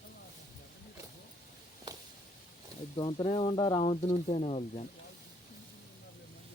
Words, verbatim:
దొంతనే ఉండారు ఆవంతులు ఉంటేనే వాళ్ళు జనం